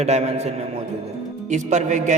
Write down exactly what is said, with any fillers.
Dimension में मौजूद है। इस पर वैज्ञानिक